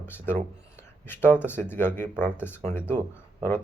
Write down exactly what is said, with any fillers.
ತಲುಪಿಸಿದರು. ಇಷ್ಟಾರ್ಥ ಸಿದ್ಧಿಗಾಗಿ ಪ್ರಾರ್ಥಿಸಿಕೊಂಡಿದ್ದು